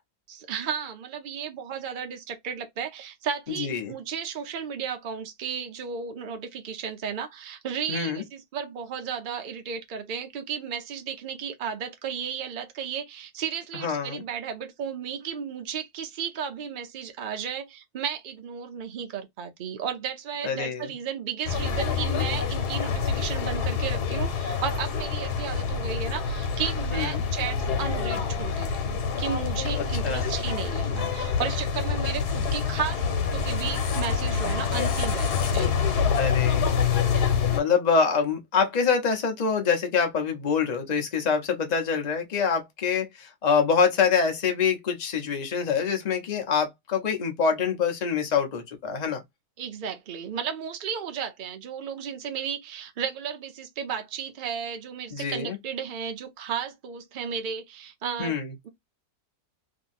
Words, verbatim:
स हाँ, मतलब ये बहुत ज़्यादा डिस्ट्रैक्टेड लगता है। साथ ही जी। मुझे सोशल मीडिया अकाउंट्स की जो नोटिफ़िकेशंस है ना, डेली हुँ, बेसिस पर बहुत ज़्यादा इरिटेट करते हैं, क्योंकि मैसेज देखने की आदत कहिए या लत कहिए, सीरियसली इट्स वेरी हाँ, बैड हैबिट फॉर मी कि मुझे किसी का भी मैसेज आ जाए, मैं इग्नोर नहीं कर पाती, और दैट्स व्हाई अरे! That's the reason, biggest reason कि मैं इनकी नोटिफ़िकेशन बंद करके रखती हूँ। और अब मेरी ऐसी आदत हो गई है ना कि मैं हुँ, चैट्स अनरीड छोड़ देती हूँ, कि मुझे अच्छा, इंटरेस्ट ही नहीं लेना। और इस चक्कर में मेरे खुद के खास दोस्तों के भी मैसेज जो है ना अनसीन रहते हैं कई बार। अरे! मतलब अ, अम, आपके साथ ऐसा तो जैसे कि आप अभी बोल रहे हो, तो इसके हिसाब से पता चल रहा है कि आपके अ, बहुत सारे ऐसे भी कुछ सिचुएशंस हैं जिसमें कि आपका कोई इम्पोर्टेंट पर्सन मिस आउट हो चुका है, है ना? Exactly exactly. मतलब मोस्टली हो जाते हैं, जो लोग जिनसे मेरी रेगुलर बेसिस पे बातचीत है, जो मेरे से जी। कनेक्टेड हैं, जो खास दोस्त हैं मेरे, अ, हुँ,